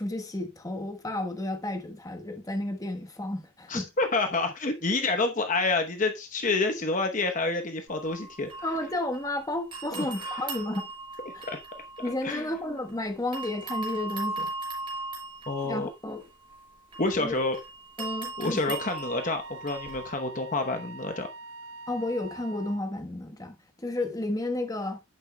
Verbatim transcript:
出去洗头发我都要带着它，在那个店里放。你一点都不挨呀、啊！你这去人家洗头发店，还有人家给你放东西听。然后我叫我妈帮帮我放嘛。以前真的会买光碟看这些东西。哦。然后我小时候，嗯，我小时候看哪吒，我不知道你有没有看过动画版的哪吒。啊，我有看过动画版的哪吒，就是里面那个